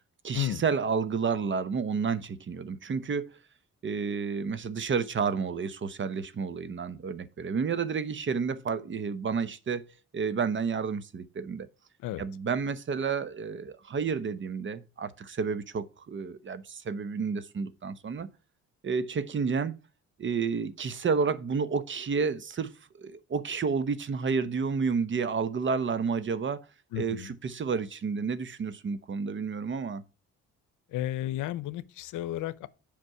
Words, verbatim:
Hımm. Kişisel algılarlar mı ondan çekiniyordum. Çünkü, eee, mesela dışarı çağırma olayı, sosyalleşme olayından örnek verebilirim ya da direkt iş yerinde far eee, bana, işte, eee, benden yardım istediklerinde. Ya, Evet. ben mesela, eee, hayır dediğimde artık sebebi çok, ııı, ya, sebebini de sunduktan sonra, eee, çekincem, eee, kişisel olarak bunu o kişiye sırf, eee, o kişi olduğu için hayır diyor muyum diye algılarlar mı acaba, Hı eee, hı. şüphesi var içimde. Ne düşünürsün bu konuda bilmiyorum ama? Eee, yani, bunu kişisel olarak a